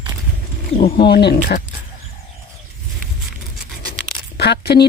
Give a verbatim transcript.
โอ้โหเนี่ยครับผักชนิด